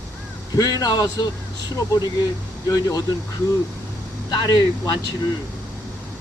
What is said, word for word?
교회 나와서 신어버리게 여인이 얻은 그 딸의 완치를